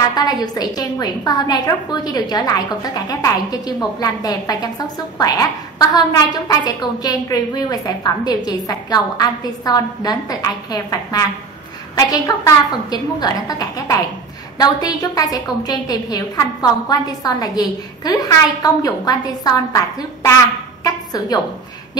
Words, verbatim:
Tôi là dược sĩ Trang Nguyễn và hôm nay rất vui khi được trở lại cùng tất cả các bạn trên chuyên mục làm đẹp và chăm sóc sức khỏe. Và hôm nay chúng ta sẽ cùng Trang review về sản phẩm điều trị sạch gầu Anti-Son đến từ iCare Phạc Ma. Và Trang có ba phần chính muốn gửi đến tất cả các bạn. Đầu tiên chúng ta sẽ cùng Trang tìm hiểu thành phần của Anti-Son là gì, thứ hai công dụng của Anti-Son và thứ ba cách sử dụng.